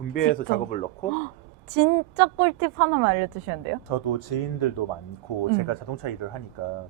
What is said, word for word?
분배해서 직접? 작업을 넣고. 진짜 꿀팁 하나만 알려주시면 돼요? 저도 지인들도 많고 음. 제가 자동차 일을 하니까